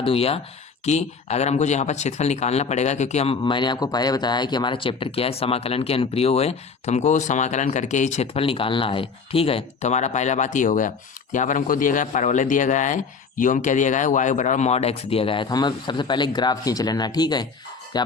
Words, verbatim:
दूँ यह कि अगर हमको यहाँ पर क्षेत्रफल निकालना पड़ेगा, क्योंकि हम मैंने आपको पहले बताया है कि हमारा चैप्टर क्या है, समाकलन के अनुप्रयोग है, तो हमको समाकलन करके ही क्षेत्रफल निकालना है। ठीक है, तो हमारा पहला बात ये हो गया। तो यहाँ पर हमको दिया गया परवलय दिया गया है, योग क्या दिया गया है, वाई बराबर मॉड एक्स दिया गया है। तो हमें सबसे पहले ग्राफ खींच लेना। ठीक है,